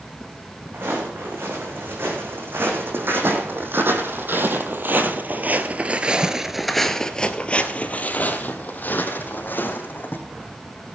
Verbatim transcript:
(no speech)